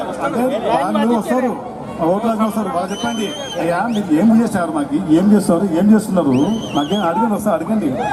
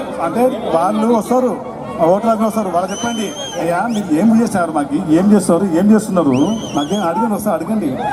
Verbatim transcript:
అంటే వాళ్ళు వస్తారు, ఓట్లని వస్తారు, వాళ్ళు చెప్పండి అయ్యా మీరు ఏం చేస్తున్నారు, మాకు ఏం చేస్తారు, ఏం చేస్తున్నారు, మాకేం అడగండి, వస్తారు అడగండి.